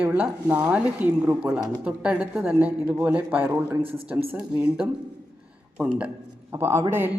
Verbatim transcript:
ഉള്ള നാല് ഹീം ഗ്രൂപ്പുകളാണ്. തൊട്ടടുത്ത് തന്നെ ഇതുപോലെ പൈറോൾ റിംഗ് സിസ്റ്റംസ് വീണ്ടും ഉണ്ട്. അപ്പോൾ അവിടെ